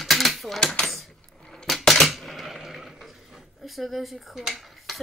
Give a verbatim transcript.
deflect. So those are cool.